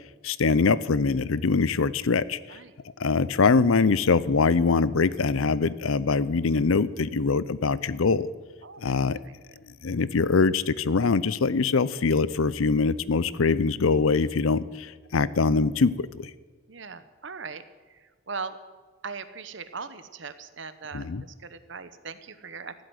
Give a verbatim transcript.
standing up for a minute or doing a short stretch. Uh, try reminding yourself why you want to break that habit uh, by reading a note that you wrote about your goal. Uh, and if your urge sticks around, just let yourself feel it for a few minutes. Most cravings go away if you don't act on them too quickly. Yeah. All right. Well, I appreciate all these tips and uh, Mhm. this good advice. Thank you for your ex-